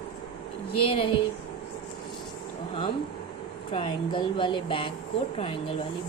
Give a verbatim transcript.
ये रहे। तो हम ट्रायंगल वाले बैग को ट्रायंगल वाली